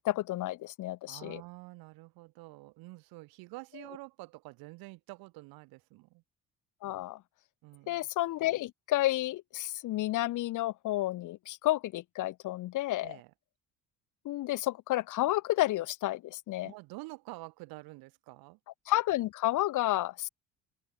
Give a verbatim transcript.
たことないですね、私。ああ、なるほど。うん、そう、東ヨーロッパとか全然行ったことないですもん。ああ。で、うん。そんでいっかい、す南の方に飛行機でいっかい飛んで、ええ。んで、そこから川下りをしたいですね。あ、どの川下るんですか？多分川が